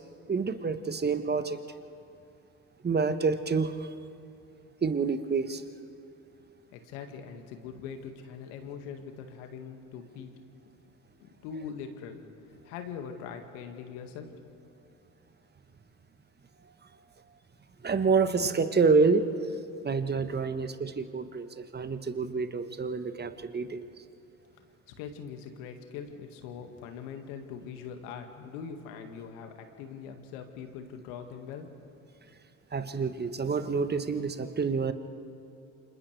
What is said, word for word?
interpret the same project matter too in unique ways. Exactly, and it's a good way to channel emotions without having to be too literal. Have you ever tried painting yourself? I'm more of a sketcher, really. I enjoy drawing, especially portraits. I find it's a good way to observe and to capture details. Sketching is a great skill. It's so fundamental to visual art. Do you find you have actively observed people to draw them well? Absolutely, it's about noticing the subtle nuance